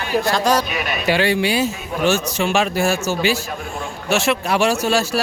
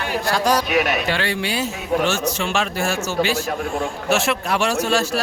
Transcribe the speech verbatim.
সাতাশ তেরোই মে রোজ সোমবার দুই হাজার চব্বিশ। দর্শক আবারও চলে আসলাম